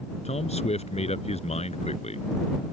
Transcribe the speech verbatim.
Tom Swift made up his mind quickly.